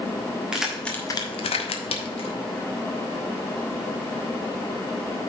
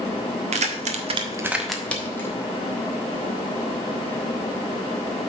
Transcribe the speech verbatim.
(no speech)